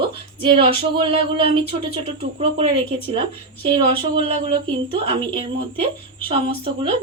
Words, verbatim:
যে রসগোল্লাগুলো আমি ছোট ছোট টুকরো করে রেখেছিলাম সেই রসগোল্লাগুলো কিন্তু আমি এর মধ্যে সমস্তগুলো